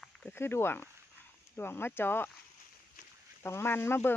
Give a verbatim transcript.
ก็คือดวงดวงมาเจาะต้องมันมาเบิ่ง